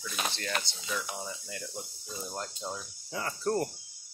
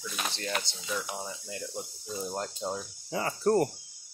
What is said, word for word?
Pretty easy. I had some dirt on it, made it look really light colored. Ah, cool.